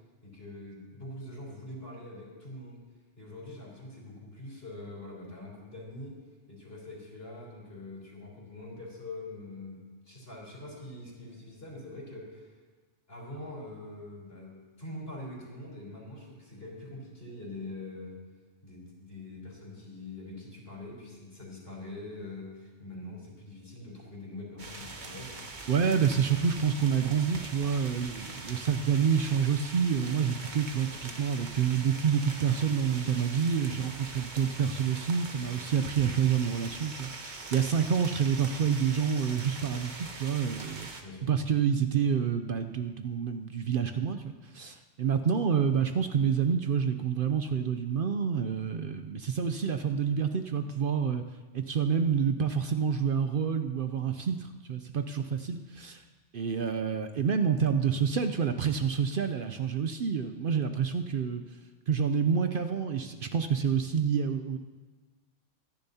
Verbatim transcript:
et que beaucoup plus de gens voulaient parler avec tout le monde. Et aujourd'hui, j'ai l'impression que c'est beaucoup plus, euh, voilà, tu as un groupe d'amis et tu restes avec celui-là, donc euh, tu rencontres moins de personnes. Je sais pas, je sais pas ce qui, ce qui justifie ça, mais c'est vrai qu'avant, euh, bah, tout le monde parlait avec tout le monde, et maintenant je trouve que c'est quand même plus compliqué. Il y a des, euh, des, des personnes qui, avec qui tu parlais, et puis ça disparaît. Euh, maintenant, c'est plus difficile de trouver des nouvelles personnes. Ouais, bah c'est surtout, je pense qu'on a grandi, tu vois, euh, le sac d'amis change aussi. Euh, moi, j'ai plutôt, tu vois, typiquement, avec euh, beaucoup, beaucoup de personnes dans, dans ma vie, j'ai rencontré d'autres personnes aussi, ça m'a aussi appris à choisir mes relations, tu vois. Il y a cinq ans, je traînais parfois avec des gens euh, juste par habitude, tu vois, euh, parce qu'ils étaient euh, bah, de, de mon, même du village que moi, tu vois. Et maintenant, euh, bah, je pense que mes amis, tu vois, je les compte vraiment sur les doigts d'une main. Euh, mais c'est ça aussi la forme de liberté, tu vois, pouvoir euh, être soi-même, ne pas forcément jouer un rôle ou avoir un filtre, tu vois, c'est pas toujours facile. Et, euh, et même en termes de social, tu vois, la pression sociale, elle a changé aussi. Euh, moi, j'ai l'impression que, que j'en ai moins qu'avant, et je pense que c'est aussi lié au, au